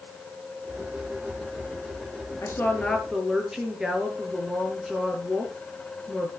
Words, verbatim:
I saw not the lurching gallop of the long-jawed wolf, nor